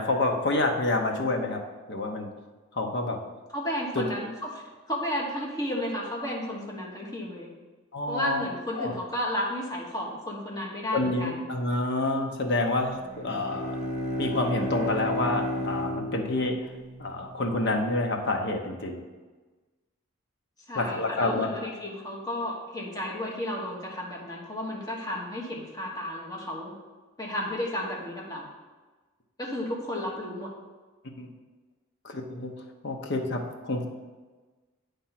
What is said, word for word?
เขาแบบ เขาอยาก พยายามมาช่วยไหมครับ? หรือว่ามัน เขาก็แบบ เขาแบนคจุด นนั้น เขา เขาแบนทั้งทีมเลยค่ะ เขาแบนคนคนนั้นทั้งทีมเลย อ๋เพราะว่าเหมือนคนอื่นเขอ าก็รับนิสัยของคนคนนั้นไม่ได้เหมือนกัน อ๋อ แสดงว่า เอ่อ มีความเห็นตรงกันแล้วว่า อ่า มันเป็นที่ อ่า คนคนนั้นใช่ไหมครับ สาเหตุจริง ๆ? ใช่คหลัก หล่ักก แล้การวเหมืวอ่นา คนในทีมเขาก็เห็นใจด้วยที่เราโดนกระทำแบบนั้น เพราะว่ามันก็ทำให้เห็นคาตาเลยว่า เขาไปทำพฤติกรรมแบบนี้กับเรา ก็คือทุกคนรับรู้หมด อืม คือ โอเคครับ ผม